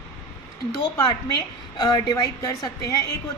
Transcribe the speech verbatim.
दो पार्ट में डिवाइड कर सकते हैं। एक